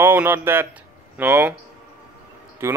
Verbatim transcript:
Oh, not that. No.